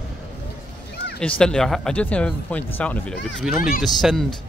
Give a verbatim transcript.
Incidentally, I, I don't think I've ever pointed this out in a video because we normally descend